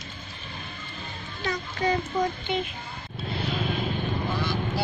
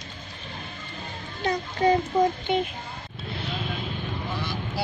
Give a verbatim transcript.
Pakai putih.